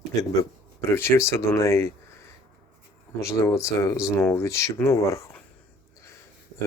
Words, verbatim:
якби привчився до неї. Можливо, це знову відщіпну верх.